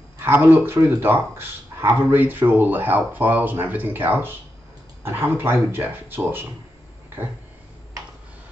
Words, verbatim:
have a look through the docs, have a read through all the help files and everything else, and have a play with Jeff. It's awesome. Okay.